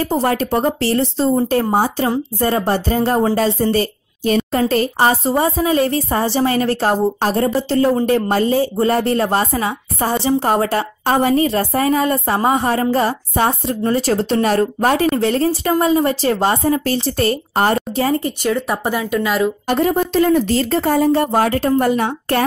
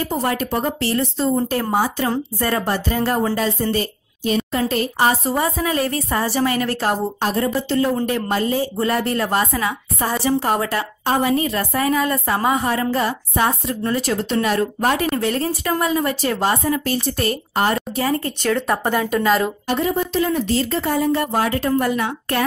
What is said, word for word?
రేపు వాటి పొగ పీలుస్తూ ఉంటే మాత్రం జర భద్రంగా ఉండాల్సిందే. ఎందుకంటే ఆ సువాసనలేవి సహజమైనవి కావు. అగరబత్తుల్లో ఉండే మల్లె, గులాబీల వాసన సహజం కావట. అవన్నీ రసాయనాల సమాహారంగా శాస్త్రజ్ఞులు చెబుతున్నారు. వాటిని వెలిగించటం వలన వచ్చే వాసన పీల్చితే ఆరోగ్యానికి చెడు తప్పదంటున్నారు. అగరబత్తులను దీర్ఘకాలంగా వాడటం వలన